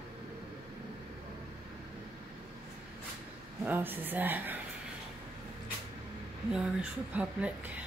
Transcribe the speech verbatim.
What else is there? The Irish Republic.